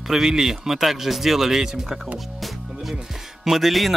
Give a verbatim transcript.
провели, мы также сделали этим, как его, моделином. моделином.